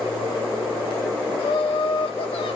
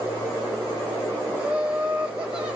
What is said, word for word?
(no speech)